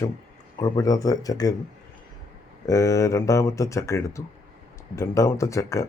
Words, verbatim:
കുഴപ്പമില്ലാത്ത ചക്കയായിരുന്നു. രണ്ടാമത്തെ ചക്ക എടുത്തു. രണ്ടാമത്തെ ചക്ക